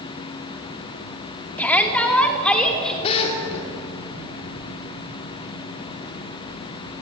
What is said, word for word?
ten thousand? Are you...